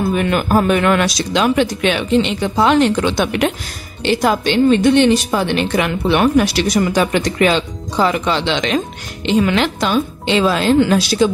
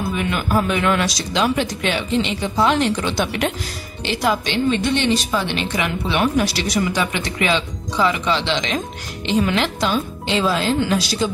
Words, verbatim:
හම්බ වෙනවා නෛශ්‍රික දාම් ප්‍රතික්‍රියාවකින් ඒක පාලනය කරොත් අපිට ඒ තාපයෙන් විදුලිය නිෂ්පාදනය කරන්න පුළුවන් නෛශ්‍රික ක්ෂමතා ප්‍රතික්‍රියාකාරක ආධාරයෙන්. එහෙම නැත්නම් ඒවායෙන් නෛශ්‍රික